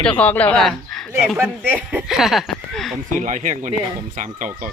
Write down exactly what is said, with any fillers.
เจ้าของแล้วค่ะเลขบันเดผมซื้อหลายแห้งกว่านี้ผมสามเก่าก็